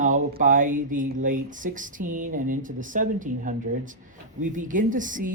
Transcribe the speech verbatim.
Now, by the late sixteen and into the seventeen hundreds, we begin to see